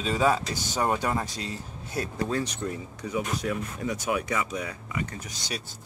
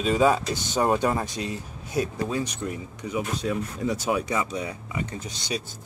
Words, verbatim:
To do that is so I don't actually hit the windscreen, because obviously I'm in a tight gap there. I can just sit